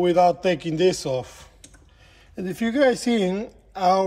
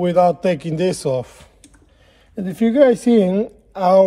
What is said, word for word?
without taking this off. And if you guys see, I'll